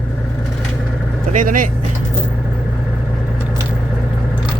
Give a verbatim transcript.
ตัวนี้ตัวนี้